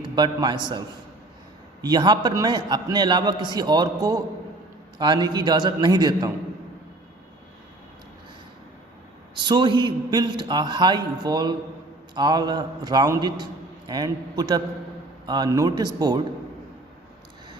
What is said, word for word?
But my self. यहाँ पर मैं अपने अलावा किसी और को आने की इजाज़त नहीं देता हूँ। सो ही built a high wall all around it and put up a notice board